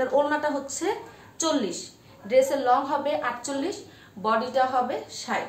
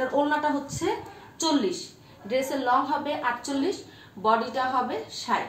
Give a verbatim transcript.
ওড়নাটা হচ্ছে চল্লিশ, ড্রেসের লং হবে আটচল্লিশ, বডিটা হবে ষাট।